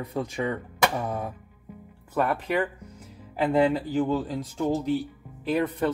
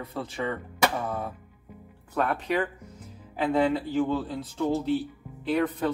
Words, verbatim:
filter uh, flap here, and then you will install the air filter